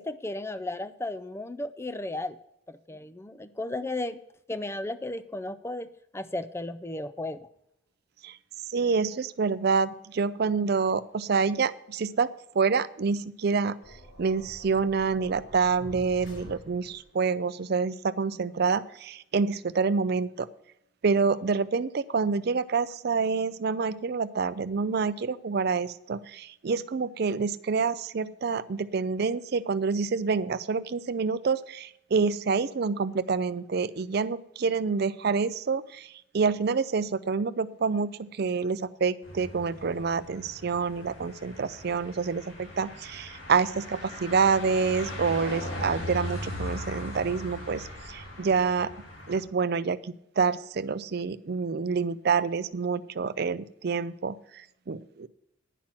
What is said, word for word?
te quieren hablar hasta de un mundo irreal, porque hay, hay cosas que, de, que me habla que desconozco de, acerca de los videojuegos. Sí, eso es verdad. Yo cuando, o sea, ella si está fuera ni siquiera menciona ni la tablet, ni los ni sus juegos, o sea, está concentrada en disfrutar el momento. Pero de repente cuando llega a casa es, mamá, quiero la tablet, mamá, quiero jugar a esto. Y es como que les crea cierta dependencia y cuando les dices, venga, solo quince minutos, eh, se aíslan completamente y ya no quieren dejar eso. Y al final es eso, que a mí me preocupa mucho que les afecte con el problema de atención y la concentración, o sea, si les afecta a estas capacidades o les altera mucho con el sedentarismo, pues ya es bueno ya quitárselos y mm, limitarles mucho el tiempo.